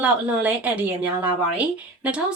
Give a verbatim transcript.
လောက်လွန်လဲအန်ဒီရဲ့များလာပါတယ်